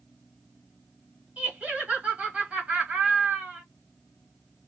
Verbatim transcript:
(no speech)